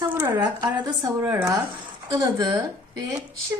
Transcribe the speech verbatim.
savurarak, arada savurarak ıladı ve şimdi